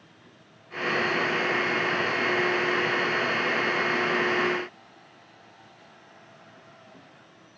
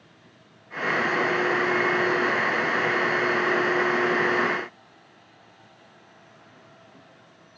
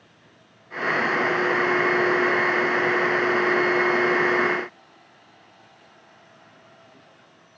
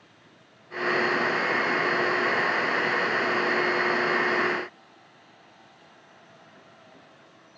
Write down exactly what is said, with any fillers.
(no speech)